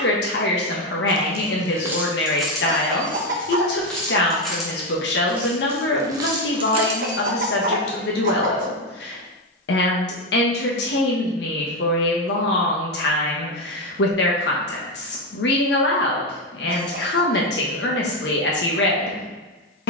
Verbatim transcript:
After a tiresome harangue in his ordinary style, he took down from his bookshelves a number of musty volumes on the subject of the duello, and entertained me for a long time with their contents, reading aloud and commenting earnestly as he read.